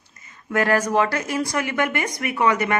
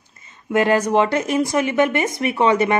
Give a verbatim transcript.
Whereas water insoluble base, we call them as